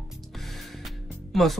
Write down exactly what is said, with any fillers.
まあそ